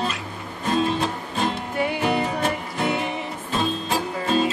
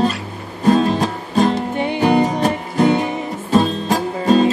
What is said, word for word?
(no speech)